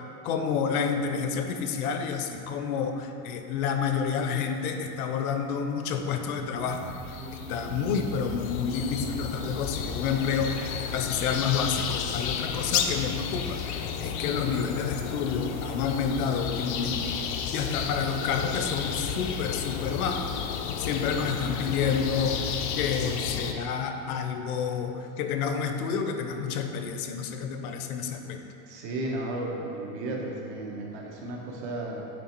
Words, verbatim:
como la inteligencia artificial y así como eh, la mayoría de la gente está abordando muchos puestos de trabajo. Está muy, pero muy, muy difícil tratar de conseguir un empleo casi sea el más básico. Hay otra cosa que me preocupa, es que los niveles de estudio han aumentado últimamente y hasta para los cargos que son súper, súper bajos. Siempre nos están pidiendo que sea algo, que tengas un estudio, que tengas mucha experiencia. No sé qué te parece en ese aspecto. Sí, no, olvídate, me parece una cosa